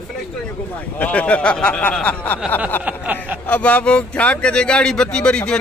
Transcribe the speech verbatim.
अब आप क्या करे गाड़ी बत्ती भरी थी।